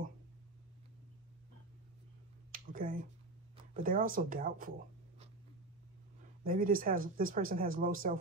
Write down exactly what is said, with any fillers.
Okay, but they're also doubtful. Maybe this has this person has low self